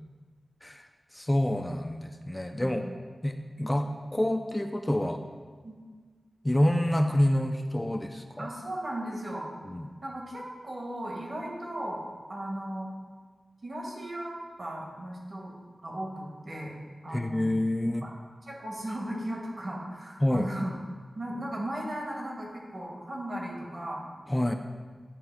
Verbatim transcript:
そうなんですね。でも、え、学校っていうことは、いろんな国の人ですか？あ、そうなんですよ。うん。なんか結構意外と、あの、東ヨーロッパの人が多くって、へあの、まあ、え、チェコスロバキアとか、あはい、の、な、なんかマイナーな、なんか結構ハンガリーとか、はい。